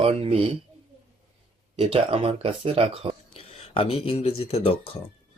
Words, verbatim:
On me, এটা আমার কাছে রাখো। আমি ইংরেজিতে দক্ষ।